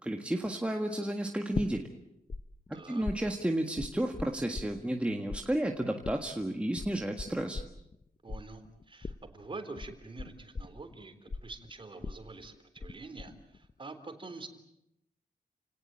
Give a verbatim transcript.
Коллектив осваивается за несколько недель. Активное участие медсестер в процессе внедрения ускоряет адаптацию и снижает стресс. Понял. А бывают вообще примеры технологий, которые сначала вызывали сопротивление, а потом